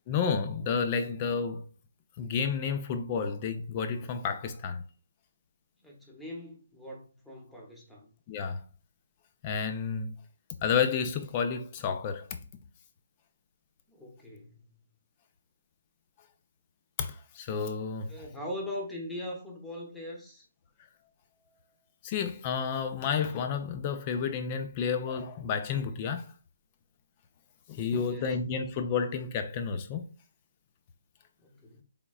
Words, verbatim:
No, the like the game name football. They got it from Pakistan. It's a name got from Pakistan. Yeah, and otherwise they used to call it soccer. Okay. So Uh, how about India football players? see, uh, my one of the favorite Indian player was Bachin Bhutia. He was the Yes. Indian football team captain also. Okay.